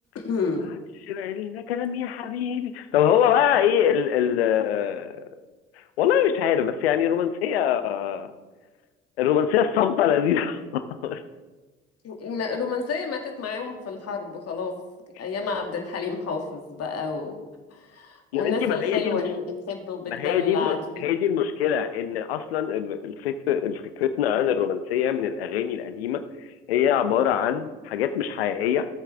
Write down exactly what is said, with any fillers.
إسرائيل كلام يا حبيبي. طب هو بقى ايه ال ال والله مش عارف، بس يعني الرومانسية الرومانسية الصامتة لذيذة. م- رومانسية ماتت معاهم في الحرب خلاص، أيام عبد الحليم حافظ بقى و... ما انت والناس ما هي دي الحلوة اللي بتحب ما هي دي وبتدلع الم- هي دي. دي المشكلة، ان اصلا ال- الفكر الفكرتنا عن الرومانسية من الاغاني القديمة هي عبارة عن حاجات مش حقيقية،